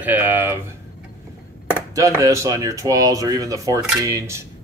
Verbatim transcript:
have done this on your twelves or even the fourteens,